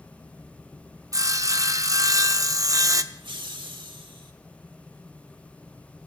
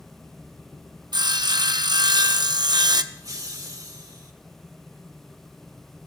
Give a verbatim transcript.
(no speech)